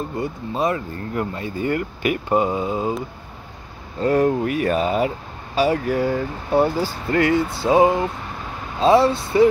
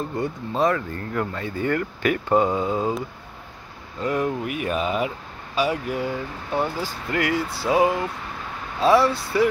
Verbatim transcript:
Good morning, my dear people. Uh, we are again on the streets of Amsterdam.